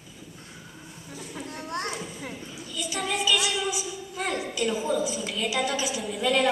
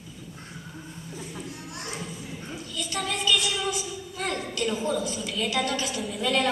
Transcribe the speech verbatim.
Esta vez que hicimos mal, te lo juro, sonríe tanto que hasta me duele la